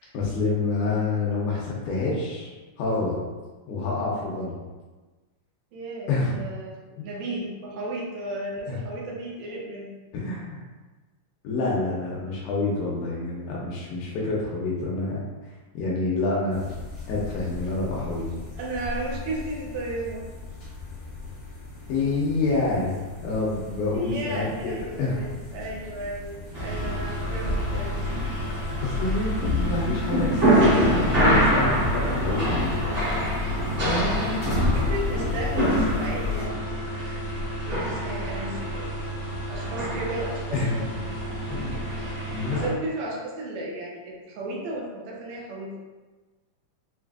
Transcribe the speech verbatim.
اصل ما لو ما حسبتهاش هغلط وهقع في الغلط. ياه، ده لذيذ وحويط. الناس الحويطة دي يتقلق منها. لا لا لا، مش حويط والله يعني، لا مش مش فكرة حويط انا، يعني لا انا اتفه ان انا ابقى حويط. انا مشكلتي اني طيبة. يعني اه بقول ساعات يعني كده. ايوه ايوه ايوه ايوه، انا فاهمة كويس. اصل يمكن ما فيش حاجة فكرة تستاهل اسماعيل يعني. فكرة تستاهل يعني اشخاص كده واشخاص كده. بس انا بتكلم على الاشخاص اللي يعني الحويطة واللي في منطقة ان هي حويطة.